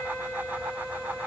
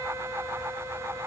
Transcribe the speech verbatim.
(no speech)